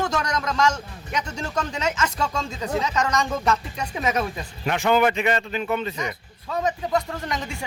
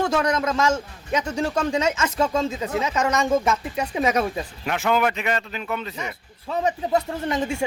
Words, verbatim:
ধরনের আমরা মাল এতদিন কম দিই নাই, আজকে কম দিতেছি না, কারণ আঙ্গো গাপ্তিক আজকে মেঘা হইতেছে না। সমবায় থেকে এতদিন কম দিছে, সমবায় থেকে বস্ত্র ওজন আঙ্গো দিছে।